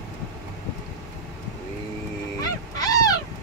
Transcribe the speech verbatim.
Wih.